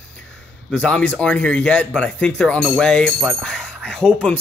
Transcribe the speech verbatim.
The zombies aren't here yet, but I think they're on the way. But I hope I'm